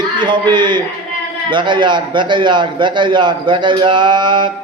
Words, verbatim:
কি হবে দেখা যাক দেখা যাক দেখা যাক দেখা যাক